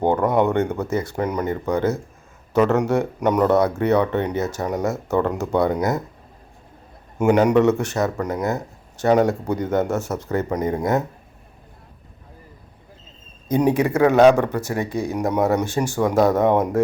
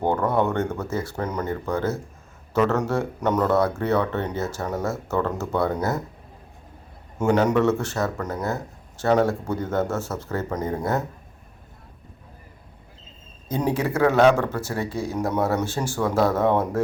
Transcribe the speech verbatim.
போடுறோம். அவர் இதை பற்றி எக்ஸ்பிளைன் பண்ணியிருப்பார். தொடர்ந்து நம்மளோட அக்ரி ஆட்டோ இந்தியா சேனலை தொடர்ந்து பாருங்கள். உங்கள் நண்பர்களுக்கும் ஷேர் பண்ணுங்கள். சேனலுக்கு புதிதாக இருந்தால் சப்ஸ்கிரைப் பண்ணிடுங்க. இன்றைக்கி இருக்கிற லேபர் பிரச்சனைக்கு இந்த மாதிரி மிஷின்ஸ் வந்தால் தான் வந்து